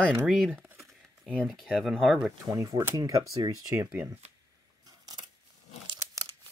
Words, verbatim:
Ryan Reed, and Kevin Harvick, twenty fourteen Cup Series champion.